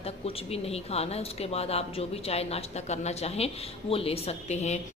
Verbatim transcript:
तक कुछ भी नहीं खाना है। उसके बाद आप जो भी चाय नाश्ता करना चाहें वो ले सकते हैं।